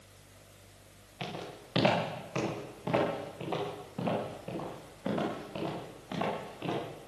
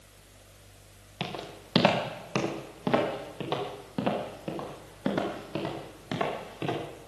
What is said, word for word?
(no speech)